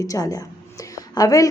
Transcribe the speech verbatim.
ચાલ્યા. હવે